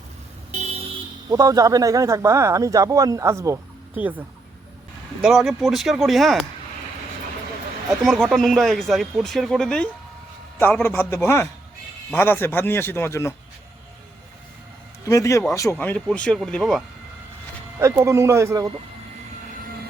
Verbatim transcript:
কোথাও যাবে না, এখানে থাকবা। হ্যাঁ আমি যাবো আর আসবো, ঠিক আছে? দাঁড়াও আগে পরিষ্কার করি। হ্যাঁ আর তোমার ঘরটা নোংরা হয়ে গেছে, আগে পরিষ্কার করে দিই, তারপরে ভাত দেবো। হ্যাঁ ভাত আছে, ভাত নিয়ে আসি তোমার জন্য। তুমি এদিকে আসো, আমি এটা পরিষ্কার করে দিই। বাবা এই কত নোংরা হয়েছে দেখো তো।